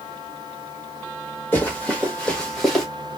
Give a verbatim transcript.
(no speech)